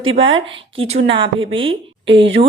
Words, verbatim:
বৃহস্পতিবার কিছু না ভেবেই এই রুট